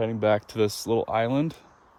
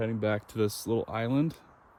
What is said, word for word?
Heading back to this little island